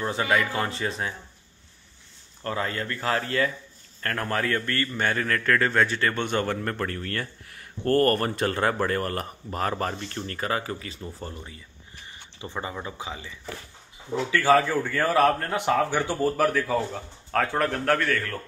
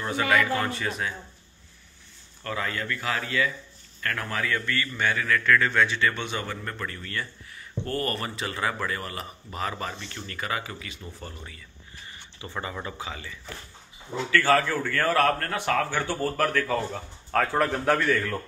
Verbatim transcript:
थोड़ा सा diet conscious हैं। और आया भी खा रही है एंड हमारी अभी मैरिनेटेड वेजिटेबल्स ओवन में पड़ी हुई हैं, वो ओवन चल रहा है बड़े वाला, बाहर बारबेक्यू नहीं करा क्योंकि स्नोफॉल हो रही है, तो फटाफट अब खा ले। रोटी खा के उठ गए और आपने ना साफ घर तो बहुत बार देखा होगा, आज थोड़ा गंदा भी देख लो।